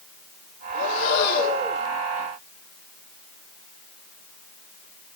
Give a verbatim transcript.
(no speech)